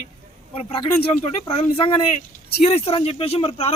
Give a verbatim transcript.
వాళ్ళు ప్రకటించడంతో ప్రజలు నిజంగానే చీరిస్తారని చెప్పేసి మరి